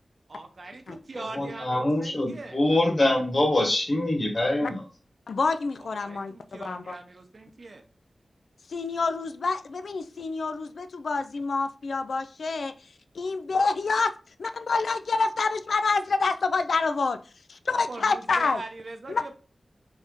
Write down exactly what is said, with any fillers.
آخری تو تیانی هم شد بردم بابا. چی میگی پریناز؟ باگ میخورم مایک رو برم. سینیا روزبه ببینید سینیا روزبه تو بازی مافیا باشه این بهیاس من بالا گرفتمش من از دست و پای در آورد. شو کچل